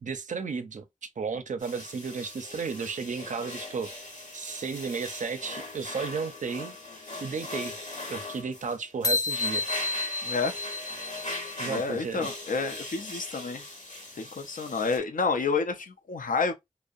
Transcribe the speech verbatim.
destruído. Tipo, ontem eu tava simplesmente destruído. Eu cheguei em casa, tipo, seis e meia, sete, eu só jantei e deitei. Eu fiquei deitado, tipo, o resto do dia. É? Não, é então, é, eu fiz isso também. Tem condição não. É, não, e eu ainda fico com raiva